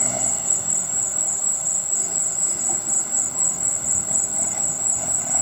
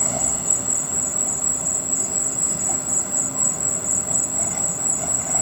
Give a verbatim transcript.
(no speech)